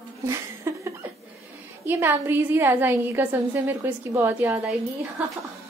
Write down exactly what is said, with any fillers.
ये मेमोरीज ही रह जाएंगी, कसम से मेरे को इसकी बहुत याद आएगी।